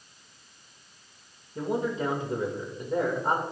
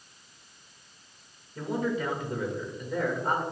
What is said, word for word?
He wandered down to the river, and there Ah